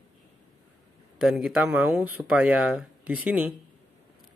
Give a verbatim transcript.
Dan kita mau supaya di sini